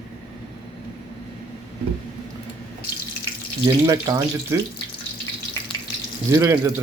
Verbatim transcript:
எண்ணெய் காஞ்சிட்டு ஜீரகம் சேர்த்து